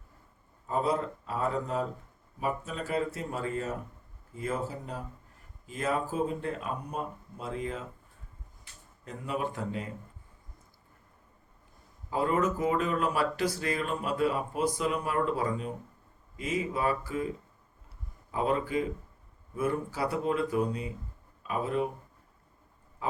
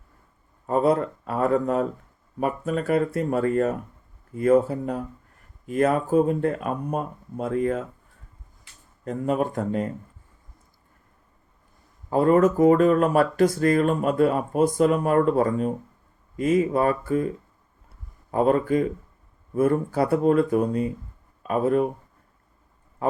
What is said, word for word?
അവർ ആരെന്നാൽ മഗ്ദലക്കാരത്തി മറിയ, യോഹന്ന, യാക്കോബിൻ്റെ അമ്മ മറിയ എന്നവർ തന്നെ. അവരോട് കൂടെയുള്ള മറ്റു സ്ത്രീകളും അത് അപ്പോസ്തലന്മാരോട് പറഞ്ഞു. ഈ വാക്ക് അവർക്ക് വെറും കഥ പോലെ തോന്നി. അവരോ